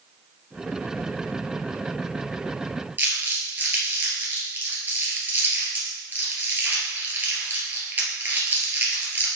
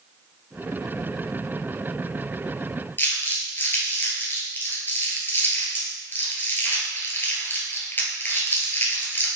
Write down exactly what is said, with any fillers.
(no speech)